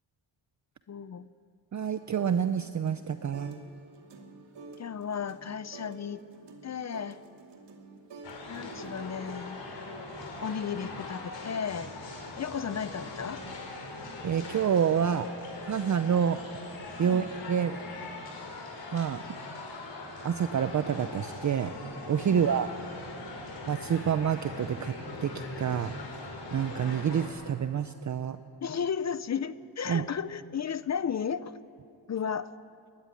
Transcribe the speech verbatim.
そう。はい、今日は何してましたか？今日は会社に行って、ランチはね、おにぎりいっこ食べて、ようこさん何食べた？えー今日は母の病院で、まあ、朝からバタバタして、お昼は、まあ、スーパーマーケットで買ってきた、なんか握り寿司食べました。握り寿司。 うん。握り寿司何具は？